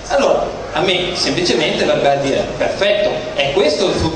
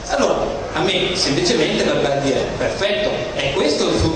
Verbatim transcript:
Allora, a me semplicemente verrebbe a dire, perfetto, è questo il futuro.